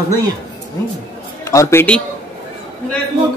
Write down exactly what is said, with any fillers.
नहीं है। और पेटी